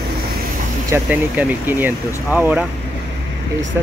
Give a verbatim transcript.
Ficha técnica mil quinientos. Ahora esta